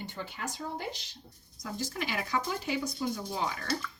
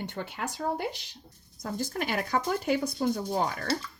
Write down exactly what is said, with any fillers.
into a casserole dish. So I'm just going to add a couple of tablespoons of water.